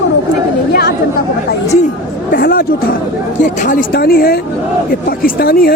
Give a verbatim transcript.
रोकने के लिए, ये आप जनता को बताइए। जी, पहला जो था ये खालिस्तानी है, ये पाकिस्तानी है।